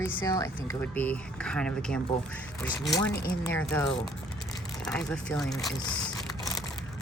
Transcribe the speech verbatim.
resale, I think it would be kind of a gamble. There's one in there though that I have a feeling is